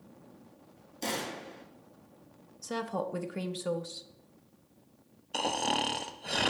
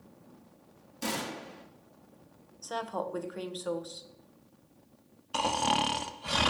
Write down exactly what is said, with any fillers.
Serve hot with the cream sauce.